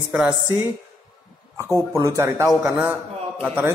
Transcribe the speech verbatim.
inspirasi, aku perlu cari tahu karena latarnya